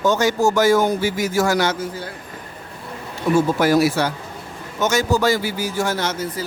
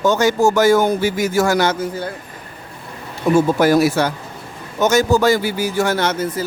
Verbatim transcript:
Okay po ba yung bibidyohan natin sila? Umubo pa yung isa. Okay po ba yung bibidyohan natin sila?